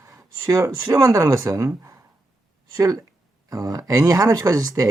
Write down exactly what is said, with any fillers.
수렴, 수렴한다는 것은 수렴, 어, n이 한없이 커졌을 때